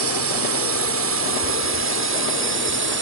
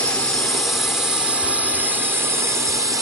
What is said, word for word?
(no speech)